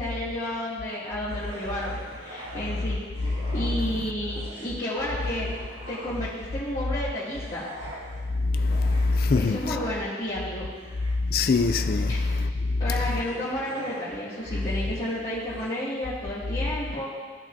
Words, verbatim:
se hayan llevado donde, a donde lo llevaron en sí. Y, y qué bueno que te convertiste en un hombre detallista. Eso es muy bueno en ti, amigo. Sí, sí. La verdad que nunca muera con detalle, eso sí, tenéis que ser detallista con ella todo el tiempo.